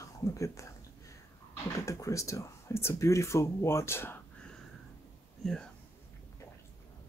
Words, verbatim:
Look at the, look at the crystal. It's a beautiful water. Yeah.